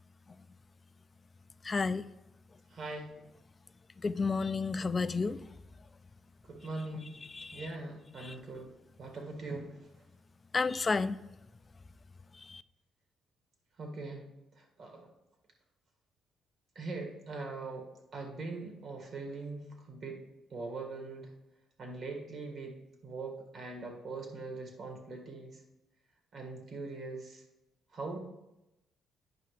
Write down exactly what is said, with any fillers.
Hi, Hi, good morning. How are you? good morning. Yeah, I'm good. What about you? I'm fine. Okay. Uh, hey, uh, I've been uh, feeling a bit overwhelmed, and lately with work and uh, personal responsibilities, I'm curious how